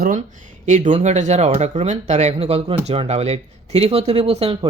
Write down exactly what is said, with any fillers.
ধরুন এই ড্রোন ফ্লাইটটা যারা অর্ডার করবেন তারা এখনই কল করুন zero double eight three four three four seven four